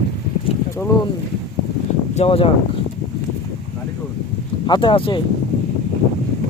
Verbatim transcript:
চলুন যাওয়া যাক, হাতে আছে।